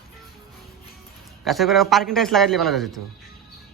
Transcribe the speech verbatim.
কাছে করে পার্কিং টাইস লাগাই দিলে ভালো যেত।